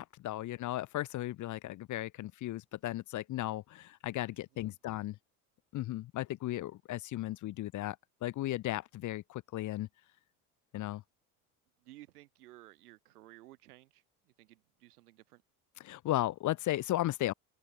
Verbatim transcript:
though, you know? At first, I would be, like, uh, very confused, but then it's like, "No, I gotta get things done." Mhm. I think we, as humans, we do that. Like, we adapt very quickly and, you know? Do you think your your career would change? You think you'd do something different? Well, let's say so I'm a stay